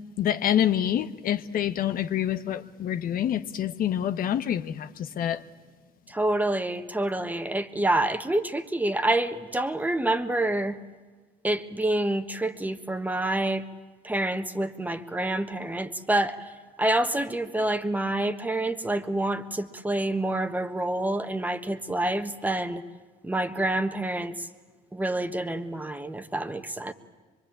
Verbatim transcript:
the enemy if they don't agree with what we're doing. It's just, you know, a boundary we have to set. Totally, totally. It, yeah, it can be tricky. I don't remember it being tricky for my parents with my grandparents, but I also do feel like my parents like want to play more of a role in my kids' lives than my grandparents really did in mine, if that makes sense.